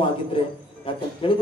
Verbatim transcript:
ಆಗಿದ್ರೆ ಯಾಕಂತ ಕೇಳಿದ್ರೆ